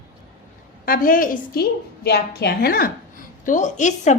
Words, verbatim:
अब है इसकी व्याख्या, है ना। तो इस